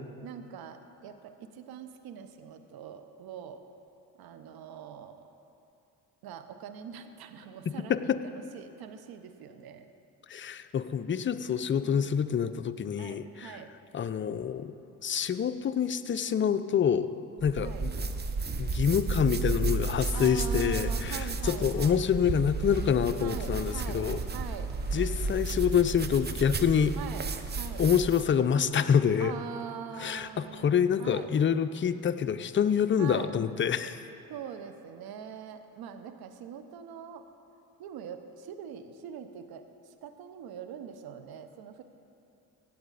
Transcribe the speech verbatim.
なんかやっぱ一番好きな仕事をあのがお金になったらもうさらに楽しい楽しいですよね。僕も美術を仕事にするってなった時に、はいはいあの、仕事にしてしまうと、なんかはい。義務感みたいなものが発生して、ああはいちょっとはい面白みがなくなるかなと思ってたんですけど、はいはい実際仕事にしてみると逆にはいはい面白さが増したので、あ、これなんかいろいろ聞いたけど人によるんだと思って。そうですね。まあだから仕事のにもよ種類種類っていうか仕方にもよるんでしょうね。そのふ